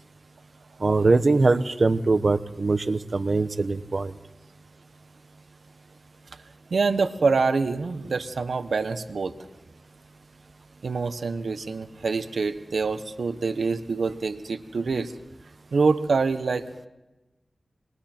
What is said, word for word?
Uh, racing helps them too, but emotion is the main selling point. Yeah, and the Ferrari, you know, that somehow balance both emotion, racing, heritage. They also they race because they exist to race. Road car is like